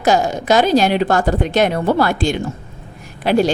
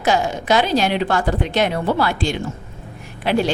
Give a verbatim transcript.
കറി ഞാനൊരു പാത്രത്തിലേക്ക് അതിന് മുമ്പ് മാറ്റിയിരുന്നു. കണ്ടില്ലേ?